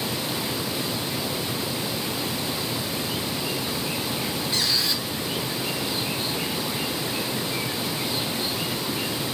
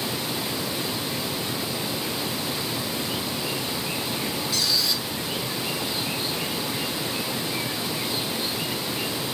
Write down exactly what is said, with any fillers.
(no speech)